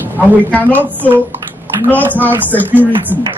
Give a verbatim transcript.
And we can also not have security